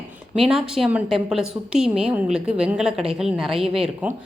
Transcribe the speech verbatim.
மீனாட்சி அம்மன் டெம்பிளை சுற்றியுமே உங்களுக்கு வெங்கல கடைகள் நிறையவே இருக்கும்.